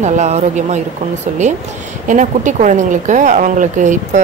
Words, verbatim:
நல்லா ஆரோக்கியமாக இருக்கும்னு சொல்லி. ஏன்னா குட்டி குழந்தைங்களுக்கு அவங்களுக்கு இப்போ